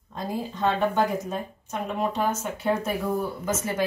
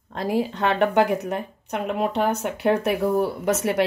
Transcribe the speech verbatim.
आणि हा डब्बा घेतलाय, चांगला मोठा असं खेळतंय, गहू बसले पाहिजे